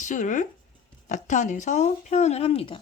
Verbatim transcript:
기술을 나타내서 표현을 합니다.